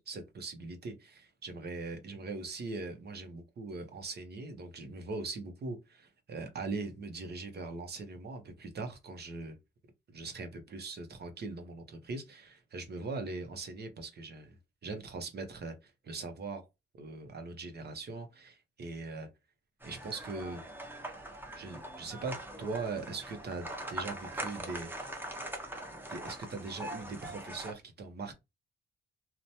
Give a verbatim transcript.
cette possibilité. J'aimerais, j'aimerais aussi, euh, moi j'aime beaucoup euh, enseigner, donc je me vois aussi beaucoup euh, aller me diriger vers l'enseignement un peu plus tard quand je, je serai un peu plus euh, tranquille dans mon entreprise. Euh, Je me vois aller enseigner parce que j'ai- j'aime transmettre euh, le savoir euh, à l'autre génération et, euh, et je pense que je, je sais pas, toi, est-ce que tu as déjà vécu des, des- est-ce que tu as déjà eu des professeurs qui t'ont marqué